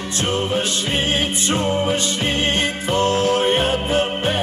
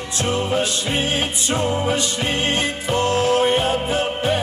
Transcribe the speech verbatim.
Чуваш ли, чуваш ли?